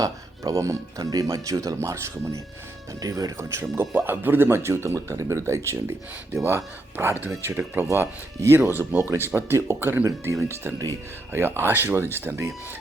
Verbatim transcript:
ప్రభు తండ్రి మా జీవితాలు మార్చుకోమని తండ్రి వేడుకొంచడం గొప్ప అభివృద్ధి మా జీవితంలో తండ్రి మీరు దయచేయండి దేవా. ప్రార్థన చేయటకు ప్రభా ఈరోజు మోకరించి ప్రతి ఒక్కరిని మీరు దీవించి తండ్రి అయ్యా ఆశీర్వదించి తండ్రి